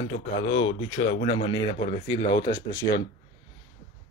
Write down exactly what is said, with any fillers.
han tocado, dicho de alguna manera, por decir la otra expresión,